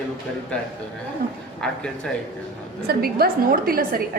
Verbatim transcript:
ಕರೀತಾ ಇರ್ತಾರೆ ಆ ಕೆಲಸ ಐತೆ ಸರ್. ಬಿಗ್ ಬಾಸ್ ನೋಡ್ತಿಲ್ಲ ಸರಿ.